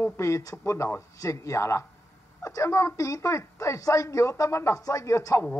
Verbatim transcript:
不被出本后成夜啦！啊，将我敌对在西桥，他妈落西桥臭